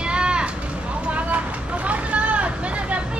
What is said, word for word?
毛华哥，有房子了，你们那边备